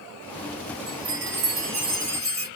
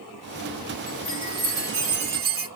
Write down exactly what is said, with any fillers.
(no speech)